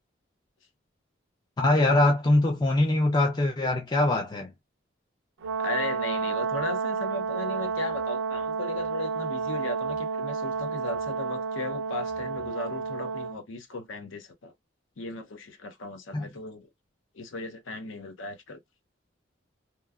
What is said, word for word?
हाँ यार, आज तुम तो फोन ही नहीं उठाते हो यार, क्या बात है। अरे नहीं नहीं, वो थोड़ा सा असल में पता नहीं मैं क्या बताऊँ, काम को लेकर थोड़ा इतना बिजी हो जाता हूँ ना कि फिर मैं सोचता हूँ कि ज्यादा से ज्यादा वक्त जो है वो पास टाइम में गुजारूँ, थोड़ा अपनी हॉबीज को टाइम दे सकूँ। ये मैं कोशिश करता हूँ असल में, तो इस वजह से टाइम नहीं मिलता है आजकल।